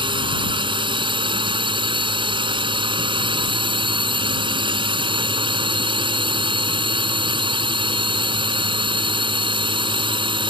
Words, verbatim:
(no speech)